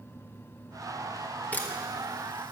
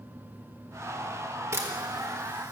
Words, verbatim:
(no speech)